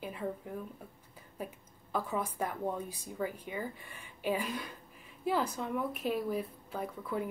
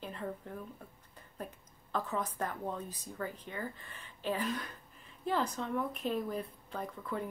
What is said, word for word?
in her room, like across that wall you see right here. And yeah, so I'm okay with like recording